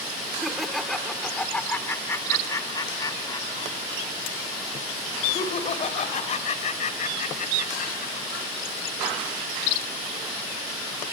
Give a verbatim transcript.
(no speech)